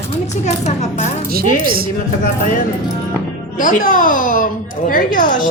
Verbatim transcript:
Nagsagasa ka pa? Hindi, hindi magsagasa yan. Dodong! Seryoso!